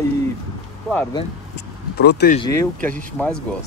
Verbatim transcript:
E, claro, né? Proteger o que a gente mais gosta.